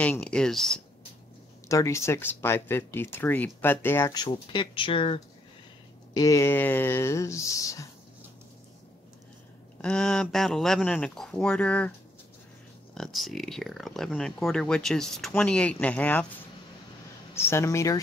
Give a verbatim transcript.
is thirty-six by fifty-three, but the actual picture is uh, about eleven and a quarter. Let's see here, eleven and a quarter, which is twenty-eight and a half centimeters.